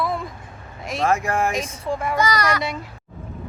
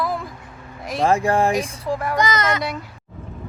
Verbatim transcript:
home. Eight, Bye, guys. Eight to twelve hours, Bye. depending.